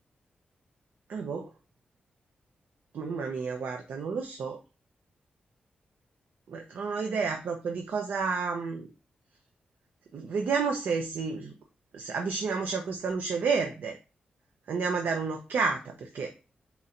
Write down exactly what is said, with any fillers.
Ah, boh, mamma mia, guarda, non lo so, ma non ho idea proprio di cosa... mm, Vediamo se, si, se avviciniamoci a questa luce verde, andiamo a dare un'occhiata perché...